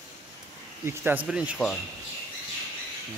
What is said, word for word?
ikkitasi birinchi qor.